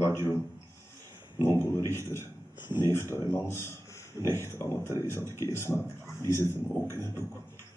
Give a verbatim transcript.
Radio, mijn onkel Richter, neef Tuymans, een echt amateur Theresa de Keersmaker. Die zitten ook in het boek.